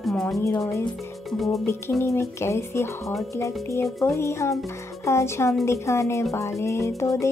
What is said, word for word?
Mauni Royce वो bikini में कैसी हॉट लगती है वही हम आज हम दिखाने वाले हैं। तो